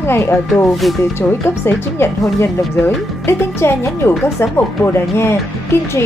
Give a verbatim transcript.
ngày ở tù vì từ chối cấp giấy chứng nhận hôn nhân đồng giới. Đức Thánh Cha nhắn nhủ các giám mục Bồ Đào Nha kiên trì